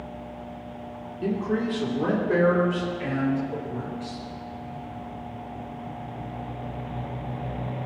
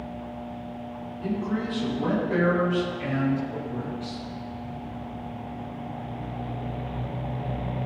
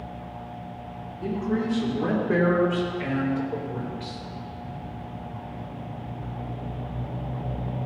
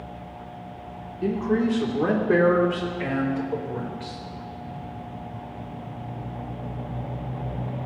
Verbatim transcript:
Increase of rent bearers and of rents.